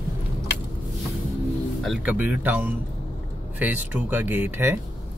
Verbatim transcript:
अल Kabir town phase two का gate है।